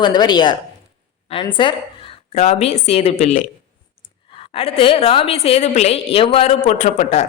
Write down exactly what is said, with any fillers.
வந்தவர் யார்? ஆன்சர் ராபி சேதுப்பிள்ளை. அடுத்து ராபி சேதுப்பிள்ளை எவ்வாறு போற்றப்பட்டார்?